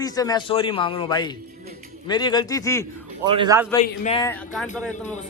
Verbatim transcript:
से मैं सॉरी मांग रहा हूँ भाई, मेरी गलती थी। और एजाज भाई मैं कान पकड़ तुम